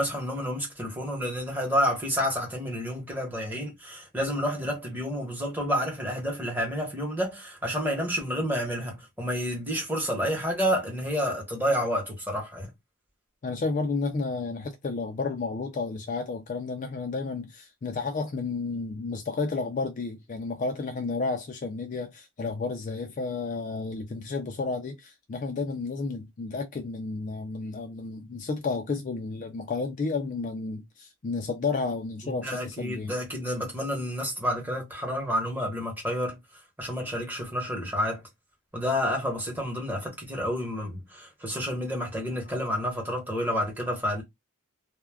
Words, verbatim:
اصحى من النوم انا ماسك تليفونه، لان ده هيضيع فيه ساعه ساعتين من اليوم كده ضايعين. لازم الواحد يرتب يومه بالظبط ويبقى عارف الاهداف اللي هيعملها في اليوم ده، عشان ما ينامش من غير ما يعملها، وما يديش فرصه لاي حاجه ان هي تضيع وقته بصراحه يعني. انا شايف برضو ان احنا يعني حته الاخبار المغلوطه او الاشاعات او الكلام ده، ان احنا دايما نتحقق من مصداقيه الاخبار دي. يعني المقالات اللي احنا بنقراها على السوشيال ميديا، الاخبار الزائفه اللي بتنتشر بسرعه دي، ان احنا دايما لازم نتاكد من من من صدق او كذب المقالات دي قبل ما ن- نصدرها او ننشرها ده بشكل سلبي اكيد ده يعني. اكيد أنا بتمنى ان الناس بعد كده تحرر المعلومه قبل ما تشير، عشان ما تشاركش في نشر الاشاعات. وده آفة بسيطة من ضمن آفات كتير قوي م- في السوشيال ميديا، محتاجين نتكلم عنها فترات طويلة بعد كده.